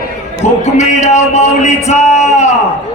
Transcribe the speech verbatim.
हुकमी डाव माऊलीचा